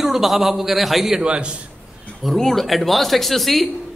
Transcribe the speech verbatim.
महाभाव को कह रहे हैं highly advance, rude advanced ecstasy